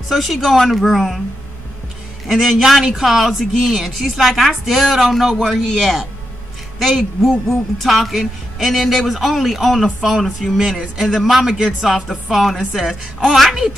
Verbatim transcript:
So she go in the room, and then Yanni calls again. She's like, I still don't know where he at. They whoop whoop talking, and then they was only on the phone a few minutes, and the mama gets off the phone and says, oh, I need